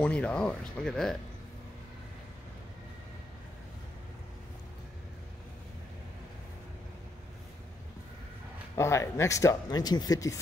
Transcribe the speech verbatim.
twenty dollars. Look at that. All right, next up, nineteen fifty-three.